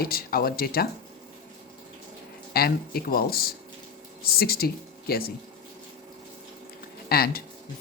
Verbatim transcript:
our data. M equals sixty kilograms and